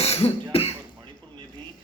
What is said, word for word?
पंजाब और मणिपुर में भी